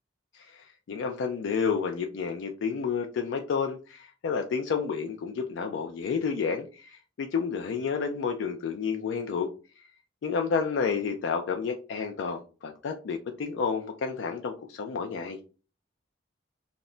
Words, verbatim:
Những âm thanh đều và nhịp nhàng như tiếng mưa trên mái tôn hay là tiếng sóng biển cũng giúp não bộ dễ thư giãn vì chúng gợi nhớ đến môi trường tự nhiên quen thuộc. Những âm thanh này thì tạo cảm giác an toàn và tách biệt với tiếng ồn và căng thẳng trong cuộc sống mỗi ngày.